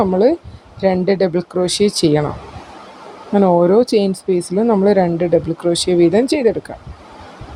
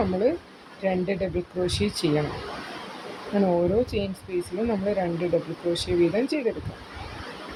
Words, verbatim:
നമ്മൾ രണ്ട് double crochet ചെയ്യണം. അങ്ങനെ ഓരോ ചെയിൻ സ്പേസിലും നമ്മൾ രണ്ട് ഡബിൾ ക്രോഷ്യ വീതം ചെയ്തെടുക്കാം.